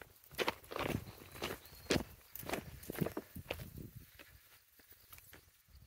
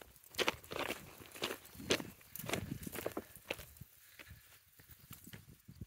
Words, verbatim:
(no speech)